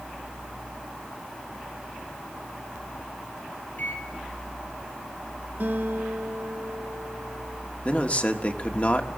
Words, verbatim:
Then it was said they could not